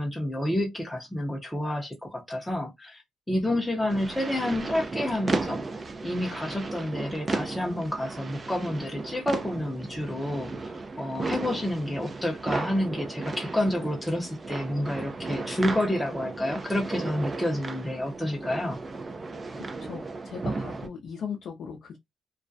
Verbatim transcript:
좀 여유 있게 가시는 걸 좋아하실 것 같아서 이동 시간을 최대한 짧게 하면서 이미 가셨던 데를 다시 한번 가서 못 가본 데를 찍어 보는 위주로 어 해 보시는 게 어떨까 하는 게 제가 객관적으로 들었을 때 뭔가 이렇게 줄거리라고 할까요? 그렇게 저는 느껴지는데 어떠실까요? 그쵸. 제가 바로 이성적으로 그